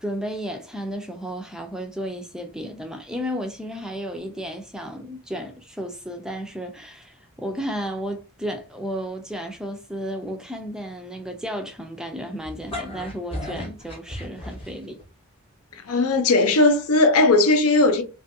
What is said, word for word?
准备野餐的时候还会做一些别的嘛，因为我其实还有一点想卷寿司，但是我看我卷我卷寿司，我看见那个教程感觉还蛮简单，但是我卷就是很费力。啊，卷寿司，哎，我确实也有这。